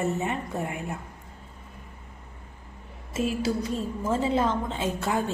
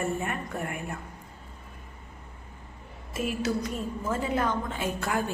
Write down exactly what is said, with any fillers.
कल्याण करायला. ते तुम्ही मन लावून ऐकावे.